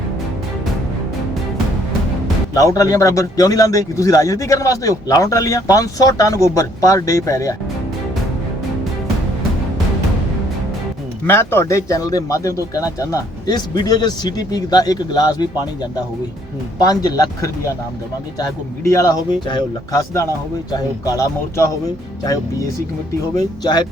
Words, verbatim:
ਲਾਓ ਟਰਾਲੀਆਂ ਬਰਾਬਰ ਕਿਉਂ ਨਹੀਂ ਲਾਉਂਦੇ? ਕਿ ਤੁਸੀਂ ਰਾਜਨੀਤੀ ਕਰਨ ਵਾਸਤੇ ਹੋ? ਲਾਓ ਟਰਾਲੀਆਂ। ਪੰਜ ਸੌ ਟਨ ਗੋਬਰ ਪਰ ਡੇ ਪੈ ਰਿਹਾ। ਮੈਂ ਤੁਹਾਡੇ ਚੈਨਲ ਦੇ ਮਾਧਿਅਮ ਤੋਂ ਕਹਿਣਾ ਚਾਹੁੰਦਾ, ਇਸ ਵੀਡੀਓ 'ਚ ਸਿਟੀ ਪੀਕ ਦਾ ਇੱਕ ਗਲਾਸ ਵੀ ਪਾਣੀ ਜਾਂਦਾ ਹੋਵੇ ਪੰਜ ਲੱਖ ਰੁਪਇਆ ਨਾਮ ਦੇਵਾਂਗੇ। ਚਾਹੇ ਕੋਈ ਮੀਡੀਆ ਵਾਲਾ ਹੋਵੇ, ਚਾਹੇ ਉਹ ਲੱਖਾ ਸਿਧਾਣਾ ਹੋਵੇ, ਚਾਹੇ ਉਹ ਕਾਲਾ ਮੋਰਚਾ ਹੋਵੇ, ਚਾਹੇ ਉਹ ਪੀਏਸੀ ਕਮੇਟੀ ਹੋਵੇ, ਚਾਹੇ